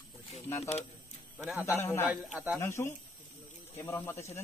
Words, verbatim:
Nanto. Mana atas mobile atas. Langsung kamera mati sini.